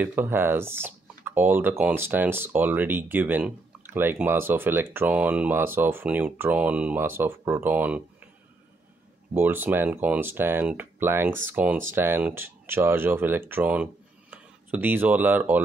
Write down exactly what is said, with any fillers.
paper has all the constants already given, like mass of electron, mass of neutron, mass of proton, Boltzmann constant, Planck's constant, charge of electron. So these all are all